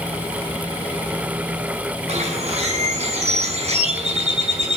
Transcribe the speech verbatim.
(no speech)